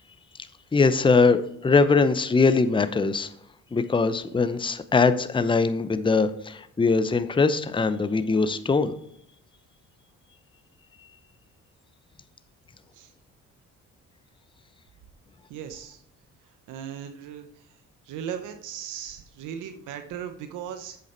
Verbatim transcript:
Yes, uh, reverence really matters because when s- ads align with the viewer's interest and the video's tone. Yes, and relevance really matter because